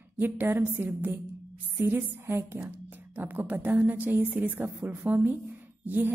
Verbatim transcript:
ये टर्म सिर्फ दे, सीरीज है क्या? तो आपको पता होना चाहिए सीरीज का फुल फॉर्म ही ये है